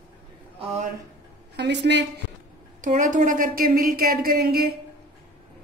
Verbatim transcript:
और हम इसमें थोड़ा थोड़ा करके मिल्क ऐड करेंगे